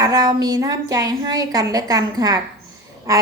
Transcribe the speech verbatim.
เรามีน้ำใจให้กันและกันค่ะ